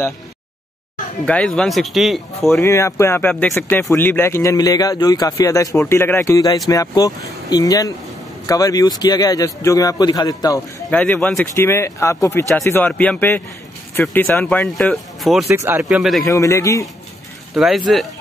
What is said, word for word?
Guys one sixty four we में आपको यहाँ पे आप देख सकते हैं फुल्ली ब्लैक इंजन मिलेगा, जो कि काफी ज्यादा स्पोर्टी लग रहा है, क्योंकि गाइस में आपको इंजन कवर भी यूज किया गया है, जो कि मैं आपको दिखा देता हूँ। गाइस ये वन सिक्सटी में आपको पचासी सौ आरपीएम पे सत्तावन पॉइंट फोर सिक्स आरपीएम पे देखने को मिलेगी। तो गाइस